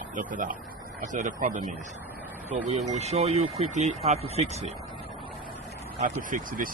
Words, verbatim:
Look at that. That's where the problem is. So we will show you quickly how to fix it. How to fix this.